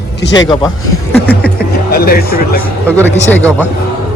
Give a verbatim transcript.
ಕಿಶಿ ಆಯ್ಕಪ್ಪ ಅಲ್ಲೇ ಇಟ್ಟು ಬಿಡ್ಲಕ್ಕೆ ಹೋಗೋರು ಕಿಶಿ ಆಯ್ಕಪ್ಪ